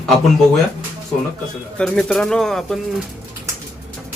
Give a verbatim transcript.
आपण बघूया सोनं कसं. तर मित्रांनो आपण